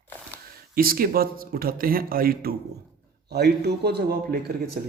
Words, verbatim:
इसके बाद उठाते हैं आई टू को। आई टू को जब आप लेकर के चले